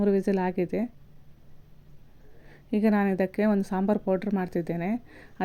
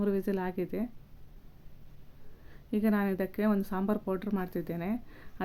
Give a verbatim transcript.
ಮೂರು ವಿಸಿಲ್ ಆಗಿದೆ. ಈಗ ನಾನು ಇದಕ್ಕೆ ಒಂದು ಸಾಂಬಾರು ಪೌಡ್ರ್ ಮಾಡ್ತಿದ್ದೇನೆ.